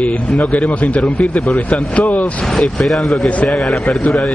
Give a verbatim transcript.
No queremos interrumpirte porque están todos esperando que se haga la apertura de